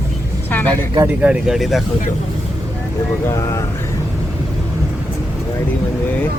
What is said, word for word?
गाडी गाडी गाडी गाडी दाखवतो. हे बघा गाडी म्हणजे